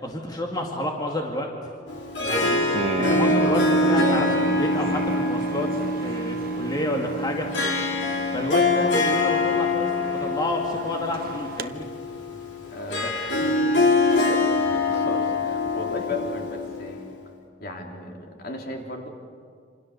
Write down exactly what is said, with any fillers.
بس انت مش هتقعد مع صحابك معظم الوقت معظم الوقت يعني قاعد في البيت او حتى في المواصلات في الكليه ولا في حاجه، فالوقت ده اللي انا بطلع بطلعه بشوف اقعد العب فيه. والله فاهمك، بس يعني انا شايف برضه